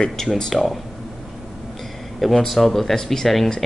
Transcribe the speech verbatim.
to install. It will install both S V settings